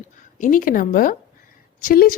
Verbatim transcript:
இன்றைக்கி நம்ம சில்லி